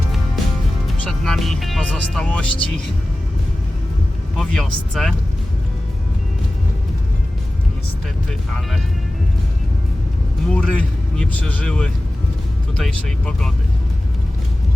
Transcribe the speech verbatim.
Przed nami pozostałości po wiosce. Niestety, ale mury nie przeżyły tutejszej pogody.